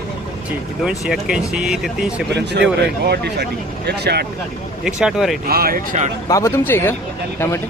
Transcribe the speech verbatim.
ठीक, दोनशे एक्क्याऐंशी ते तीनशे पर्यंत लेवर साठी एकशे आठ एकशे आठ व्हरायटी. हा एकशे आठ. बाबा तुमचे आहे का टमाटे?